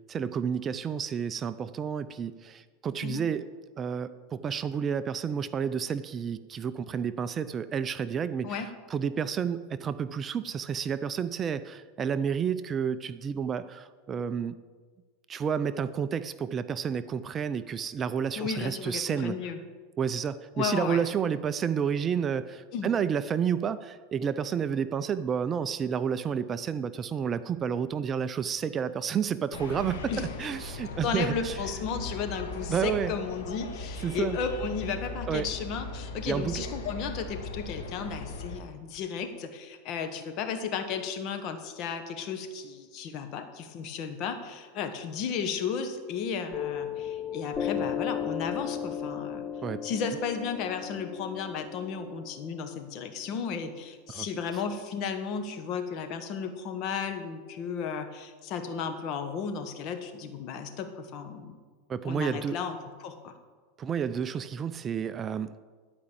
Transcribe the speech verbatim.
Tu sais, la communication, c'est c'est important et puis quand tu Mmh. disais, heu, pour pas chambouler la personne, moi je parlais de celle qui qui veut qu'on prenne des pincettes, heu, elle, je serais direct, mais Ouais. pour des personnes, être un peu plus souple, ça serait si la personne, tu sais, elle a mérite que tu te dis: «Bon bah, hem» tu vois, mettre un contexte pour que la personne, elle comprenne et que s la relation Oui, s bien sûr, reste qu'elle saine. comprenne mieux. Ouais, c'est ça. Mais Ouais, si la ouais, ouais. relation, elle est pas saine d'origine, heu, même avec la famille ou pas, et que la personne, elle veut des pincettes, bah non, si la relation, elle est pas saine, bah de toute façon, on la coupe. Alors autant dire la chose sec à la personne, c'est pas trop grave. Tu enlèves le pansement, tu vois, d'un coup Bah sec ouais, comme on dit c'est et ça. hop, on n'y va pas par quatre Ouais, chemins. OK, et en donc si boucle. je comprends bien, toi, tu es plutôt quelqu'un d'assez, heu, direct. Heu, tu veux pas passer par quatre chemins quand il y a quelque chose qui qui va pas, qui fonctionne pas. Voilà, tu dis les choses et heu et après, bah, voilà, on avance, quoi. Enfin, heu, Ouais, si ça se passe bien, que la personne le prend bien, bah, tant mieux, on continue dans cette direction et si vraiment, finalement, tu vois que la personne le prend mal ou que, heu, ça tourne un peu en rond, dans ce cas-là, tu te dis: «Bon, bah, stop, quoi, enfin, Ouais, pour on moi, il y a arrête là, deux on coupe court, quoi». pour moi, il y a deux choses qui comptent, c'est, hem